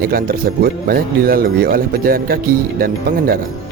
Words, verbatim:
Iklan tersebut banyak dilalui oleh pejalan kaki dan pengendara.